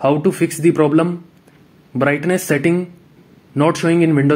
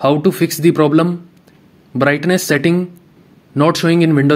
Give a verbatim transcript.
How to fix the problem? Brightness setting not showing in Windows